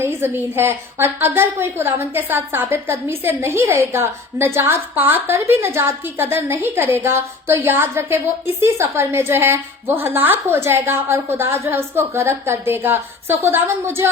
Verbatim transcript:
नई जमीन है। और अगर कोई खुदावंद के साथ साबित कदमी से नहीं रहेगा, नजात पाकर भी नजात की कदर नहीं करेगा, तो याद रखे वो इसी सफर में जो है वो हलाक हो जाएगा और खुदा जो है उसको गर्क कर देगा। सो खुदावंद मुझे